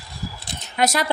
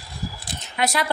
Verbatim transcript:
अशा